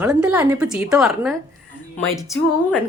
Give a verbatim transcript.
നമ്മളെന്തെല്ലാം അന്നെ ഇപ്പൊ ചീത്ത പറഞ്ഞ് മരിച്ചു പോവും.